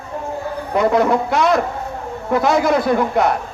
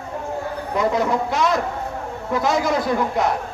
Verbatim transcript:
বড় বড় হুঙ্কার, কোথায় গেল সেই হুঙ্কার?